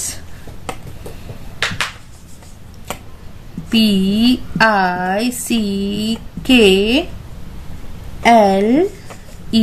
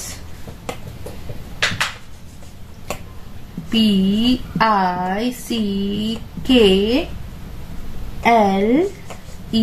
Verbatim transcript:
P I C K L